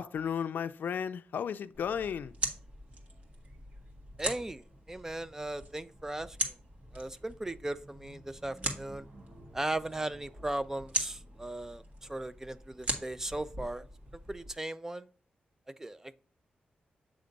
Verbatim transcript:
Afternoon, my friend. How is it going? Hey, hey man, uh, thank you for asking. Uh, it's been pretty good for me this afternoon. I haven't had any problems uh, sort of getting through this day so far. It's been a pretty tame one. I, c- I